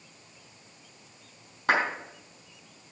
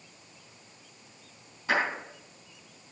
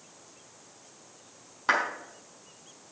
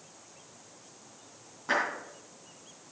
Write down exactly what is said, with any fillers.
(no speech)